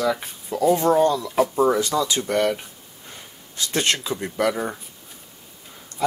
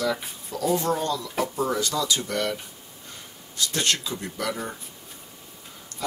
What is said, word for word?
back. But overall on the upper, it's not too bad. Stitching could be better.